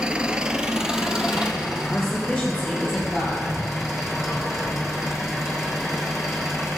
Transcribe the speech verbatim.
Our sufficiency is of God.